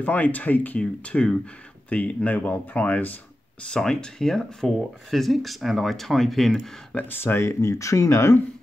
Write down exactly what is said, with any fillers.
If I take you to the Nobel Prize site here for physics and I type in, let's say, neutrino,